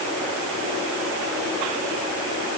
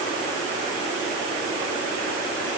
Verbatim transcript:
(no speech)